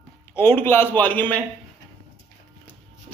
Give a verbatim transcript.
out class volume है,